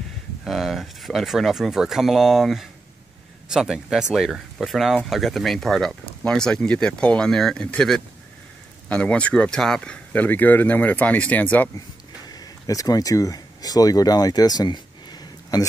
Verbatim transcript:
uh, for enough room for a come along, something. That's later. But for now, I've got the main part up. As long as I can get that pole on there and pivot on the one screw up top, that'll be good. And then when it finally stands up, it's going to slowly go down like this. And on this